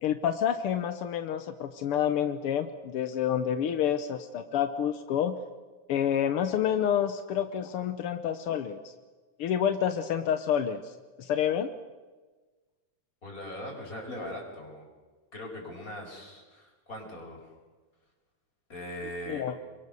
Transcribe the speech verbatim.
El pasaje, más o menos aproximadamente, desde donde vives hasta acá, Cusco, eh, más o menos creo que son treinta soles. Ida y vuelta sesenta soles. ¿Estaría bien? Pues la verdad pensaba que era barato. Creo que como unas... ¿Cuánto? Eh, Mira.